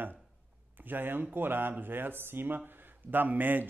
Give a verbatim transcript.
já é ancorado, já é acima da média.